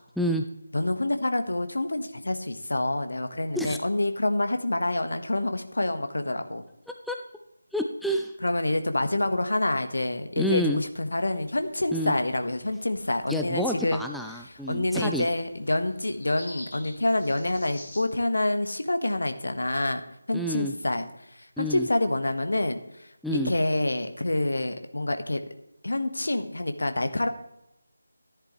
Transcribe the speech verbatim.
음. "너는 혼자 살아도 충분히 잘 살 수 있어." 내가 그랬는데 "언니 그런 말 하지 말아요. 난 결혼하고 싶어요." 막 그러더라고. 그러면 이제 또 마지막으로 하나 이제 얘기해 주고 음. 싶은 살은 음. 현침살이라고 해서 현침살. 야, 언니는 뭐가 이렇게 지금 많아. 음, 언니는 살이. 이제 년지 년 언니 태어난 년에 하나 있고 태어난 시각에 하나 있잖아. 현침살. 음. 현침살이 뭐냐면은 음. 이렇게 그 뭔가 이렇게 현침 하니까 날카롭